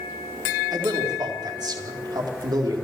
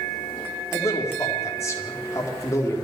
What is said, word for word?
A little thought that's uh, how familiar